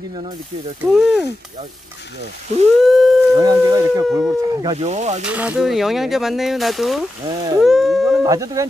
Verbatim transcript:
이면은 이렇게 이렇게 음. 야, 야. 영양제가 이렇게 골고루 잘 가죠. 아주 나도 영양제 맞네요. 나도. 네, 이거는 맞아도 그냥